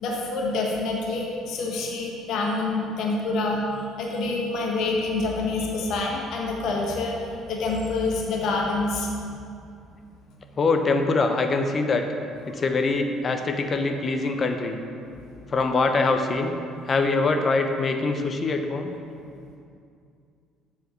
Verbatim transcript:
The food definitely sushi, ramen, tempura. I could eat my weight in Japanese cuisine and the culture, the temples, the gardens. Oh, tempura, I can see that. It's a very aesthetically pleasing country. From what I have seen, have you ever tried making sushi at home?